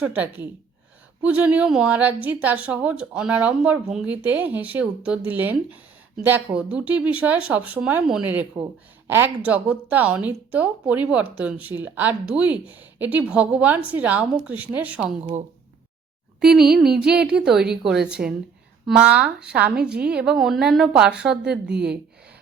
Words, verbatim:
রহস্যটা কি? পূজনীয় মহারাজজি তার সহজ অনাড়ম্বর ভঙ্গিতে হেসে উত্তর দিলেন, দেখো, দুটি বিষয় সবসময় মনে রেখো। এক, জগৎটা অনিত্য, পরিবর্তনশীল, আর দুই, এটি ভগবান শ্রী রামকৃষ্ণের সংঘ। তিনি নিজে এটি তৈরি করেছেন, মা, স্বামীজি এবং অন্যান্য পার্ষদদের দিয়ে।